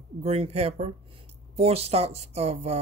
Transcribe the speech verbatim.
green pepper, four stalks of uh,